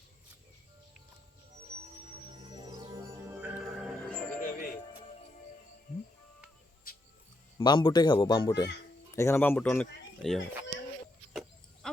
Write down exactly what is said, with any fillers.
বাম্বুটে খাবো, বাম্বুটে। এখানে বাম্বুটে অনেক ইয়ে হয়।